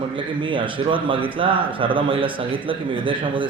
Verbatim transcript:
म्हटलं की मी आशीर्वाद मागितला, शारदा माईला सांगितलं की मी विदेशामध्ये